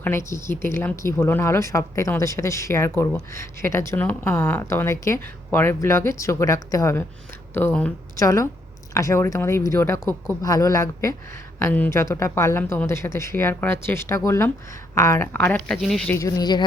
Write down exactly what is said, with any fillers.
ওখানে কী কী দেখলাম, কী হলো না হলো সবটাই তোমাদের সাথে শেয়ার করব। সেটার জন্য তোমাদেরকে পরের ব্লগে চোখ রাখতে হবে। তো চলো, আশা করি তোমাদের এই ভিডিওটা খুব খুব ভালো লাগবে। যতটা পারলাম তোমাদের সাথে শেয়ার করার চেষ্টা করলাম। আর আর একটা জিনিস রিজু নিজের